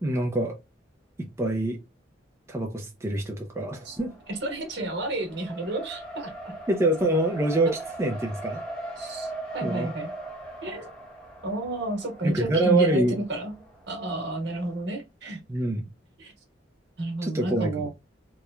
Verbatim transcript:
なんか、いっぱいタバコ吸ってる人とか。え、それ違う、我に入る。で、ちょっとその路上喫煙っていうんですか。はいはいはい。ああ、そっか、一応禁煙入ってるから。ああ、なるほどね。うん。なるほど。ちょっと怖いかも。